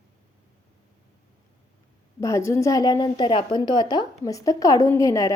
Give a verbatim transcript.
भाजून झाल्यानंतर आपण तो आता मस्त काढून घेणार